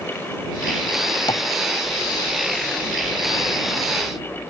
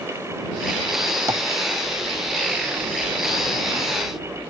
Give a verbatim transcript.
(no speech)